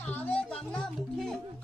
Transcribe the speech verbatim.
આવે ગામના મુખી